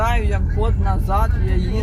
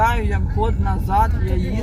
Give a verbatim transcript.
Як год назад я їздив.